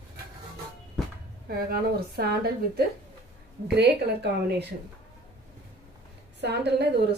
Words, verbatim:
அழகான ஒரு sandal with grey colour combination. சாண்டல்னா இது ஒரு